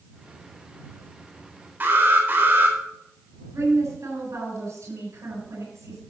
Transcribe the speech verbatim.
Bring this fellow Baldos to me, Colonel Quinn excused.